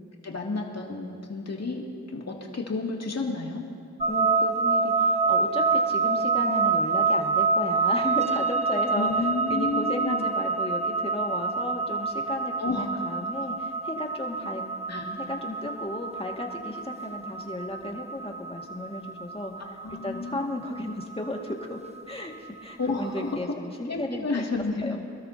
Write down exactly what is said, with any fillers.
그때 만났던 분들이 좀 어떻게 도움을 주셨나요? 어 그분들이 "어 어차피 지금 시간에는 연락이 안 될 거야. 자동차에서 괜히 고생하지 음. 말고 여기 들어와서 좀 시간을 보낸 어. 다음에 해가 좀 밝 음 해가 좀 뜨고 밝아지기 시작하면 다시 연락을 해 보라."고 말씀을 해 주셔서 일단 아. 차는 거기다 세워 두고 그분들께 좀 신세를 캠핑을 하셨네요. 졌어요.